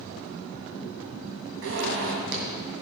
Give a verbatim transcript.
(no speech)